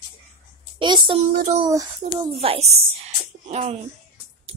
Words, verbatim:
here's some little little advice. Um,